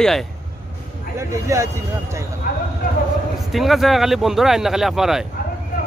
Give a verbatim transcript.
আয় তিন কাছে খালি বন্ধুরা আইন না খালি আপনার আয়